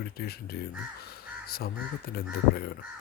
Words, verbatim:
Meditation ചെയ്യുന്നു. സമൂഹത്തിന് എന്ത് പ്രയോജനം?